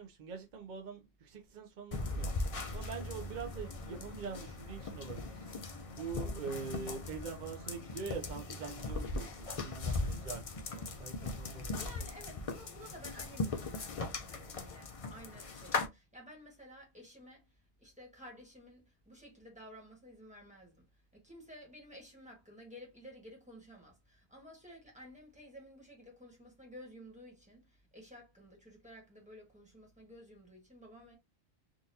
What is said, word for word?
Gerçekten bu adam yüksek lisans falan okumuyor. Ama bence o biraz da yapım planı düşündüğü için olabilir. Bu e, teyzen falan sonra gidiyor ya, tam teyzen gidiyor. Yani evet, buna, buna da ben annem aynı şey. Ya ben mesela eşime, işte kardeşimin bu şekilde davranmasına izin vermezdim. Kimse benim eşimin hakkında gelip ileri geri konuşamaz. Ama sürekli annem teyzemin bu şekilde konuşmasına göz yumduğu için, eşi hakkında, çocuklar hakkında böyle konuşulmasına göz yumduğu için babam ve